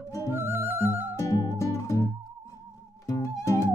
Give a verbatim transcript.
(no speech)